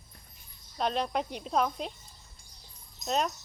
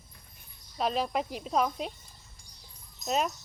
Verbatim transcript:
เราเรื่องไปจีบไปทองสิแล้ว